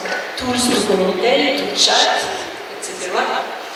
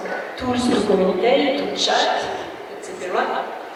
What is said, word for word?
tours sur le modèle, tout chat, et cetera.